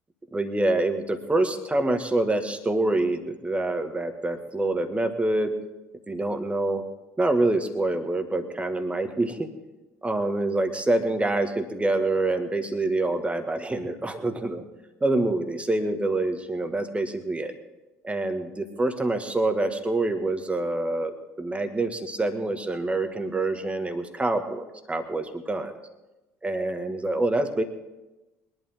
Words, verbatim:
But yeah, it was the first time I saw that story, th that that that flow, that method, if you don't know not really a spoiler, but kinda might be. Um, it's like seven guys get together, and basically they all die by the end of the of the movie. They save the village, you know, that's basically it. And the first time I saw that story was, uh, The Magnificent Seven, was an American version, it was cowboys, cowboys with guns. And he's like, "Oh, that's ba"